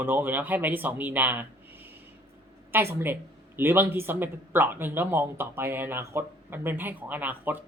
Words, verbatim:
โน้มอยู่นะไพ่ใบที่สองมีนาใกล้สำเร็จหรือบางทีสำเร็จไปเปราะหนึ่งแล้วมองต่อไปในอนาคตมันเป็นไพ่ของอนาคต